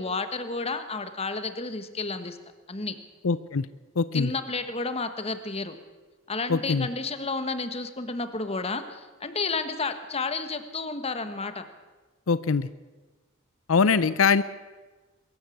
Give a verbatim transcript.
Water గూడా ఆవిడ కాళ్ళ దగ్గరికి తీసుకెళ్ళి అందిస్తా అన్నీ. ఓకే అండి. ఓకే అండి. తిన్న ప్లేట్ గూడా మా అత్తగారు తీయరు. అలాంటి ఓకే అండి. కండిషన్‌లో ఉన్న నేను చూసుకుంటున్నప్పుడు గూడా అంటే ఇలాంటి సా చాడీలు చెప్తూ ఉంటారనమాట. ఓకే అండి. అవునండి. కానీ